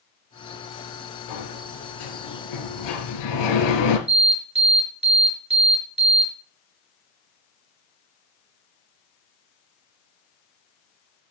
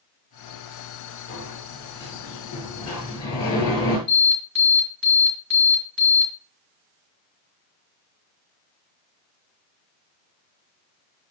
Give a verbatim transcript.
(no speech)